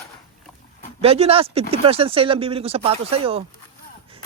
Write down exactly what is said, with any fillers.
Medyo na, fifty percent sale ang bibili ko sapatos sa'yo.